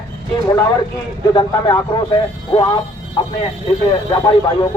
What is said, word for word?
कि मुनावर की जो जनता में आक्रोश है वो आप अपने इस व्यापारी भाइयों को